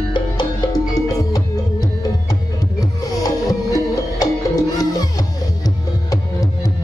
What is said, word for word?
(no speech)